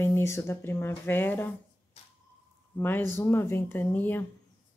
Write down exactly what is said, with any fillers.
Início da primavera, mais uma ventania.